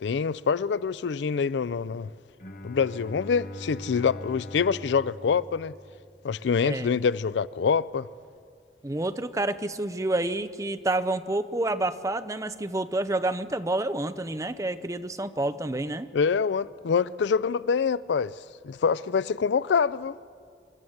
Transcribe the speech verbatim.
Tem uns par jogadores surgindo aí no, no, no- no Brasil. Vamos ver se, se dá- o Estevão acho que joga a Copa, né? Acho que o Enzo também deve jogar a Copa. Um outro cara que surgiu aí, que tava um pouco abafado, né? Mas que voltou a jogar muita bola é o Antony, né? Que é cria do São Paulo também, né? É, o Ant- o Antony tá jogando bem, rapaz. Ele foi- acho que vai ser convocado, viu?